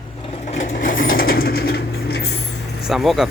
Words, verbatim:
Sam vóc cà